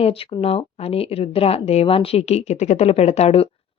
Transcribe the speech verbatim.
నేర్చుకున్నావు అని రుద్ర దేవాన్షికి కితకితలు పెడతాడు.